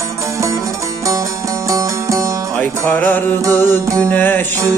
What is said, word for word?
Ay karardı, güneş